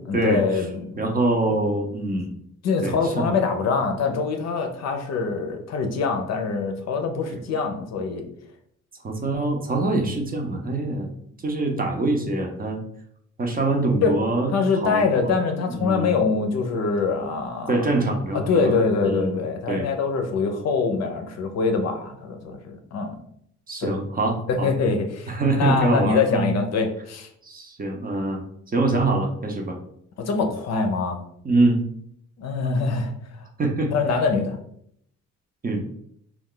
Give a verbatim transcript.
对，对，然后嗯，对，这曹操从来没像打过仗，但周瑜他他是他是将，但是曹操他不是将，所以曹操，曹操也是这样嘛，他也就是打过一些啊，他他杀完董是他卓是带着，但跑，是他从来没嗯，有就是在啊啊，战场上是吧？对对对对嗯，对，他应该对，都是属于后面儿指挥的吧，他算是嗯，对，行，好，好，嘿嘿嘿，挺好玩儿，那那你再想一个，嗯，对，行，嗯，行，我想好了，开始吧。我这么快吗？嗯，嗯，他是男的女的？女